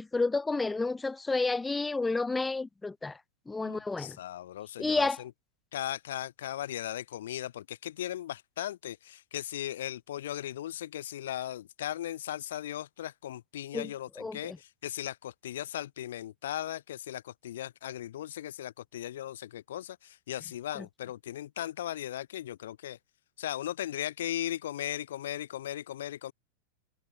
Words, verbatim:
disfruto comerme un chop suey allí, un lo mein, brutal, muy, muy bueno. Sabroso, Y ellos a- hacen cada, cada, cada variedad de comida, porque es que tienen bastante, que si el pollo agridulce, que si la carne en salsa de ostras con piña, yo uf, no sé uf, qué, que si las costillas salpimentadas, que si la costilla agridulce, que si la costilla yo no sé qué cosa, y así van, pero tienen tanta variedad que yo creo que, o sea, uno tendría que ir y comer y comer y comer y comer y comer.